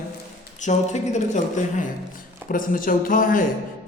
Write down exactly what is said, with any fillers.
चौथे की तरफ चलते हैं। प्रश्न चौथा है